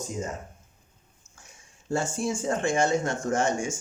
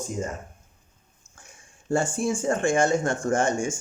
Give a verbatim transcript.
sociedad. Las ciencias reales naturales